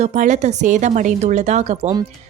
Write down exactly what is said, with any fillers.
பலத்த சேதமடைந்துள்ளதாகவும்